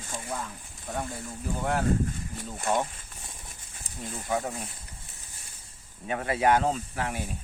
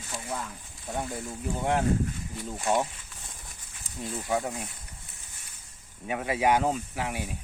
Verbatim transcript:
ของว่างกำลังใบลูกอยู่บ้านมีลูกเขามีลูกเขาตรงนี้ยังพัทยานมนั่งนี่นี่